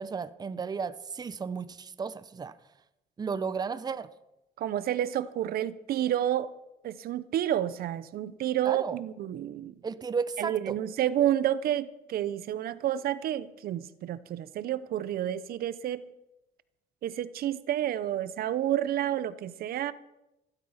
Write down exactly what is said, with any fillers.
personas en realidad sí son muy chistosas, o sea, lo logran hacer. ¿Cómo se les ocurre el tiro? Es un tiro, o sea, es un tiro. Claro, el tiro exacto. En un segundo que, que dice una cosa que, que, pero ¿a qué hora se le ocurrió decir ese, ese chiste o esa burla o lo que sea?